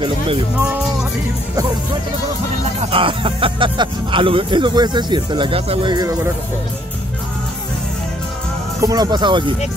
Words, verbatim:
de los medios. No, con suerte lo conozco en la casa. Ah, a lo, eso puede ser cierto, en la casa puede que lo conozco. ¿Cómo lo han pasado aquí?